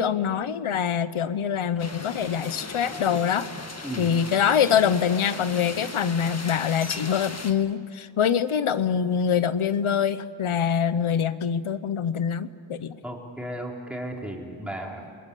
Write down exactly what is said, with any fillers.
Ông nói là kiểu như là mình có thể giải stress đồ đó, Ừ. thì cái đó thì tôi đồng tình nha. Còn về cái phần mà bảo là chỉ bơi với những cái động người động viên bơi là người đẹp thì tôi không đồng tình lắm. Vậy Ok, ok thì bà